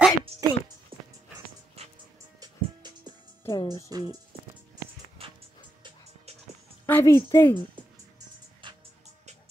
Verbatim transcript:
I think. Can you see? Everything.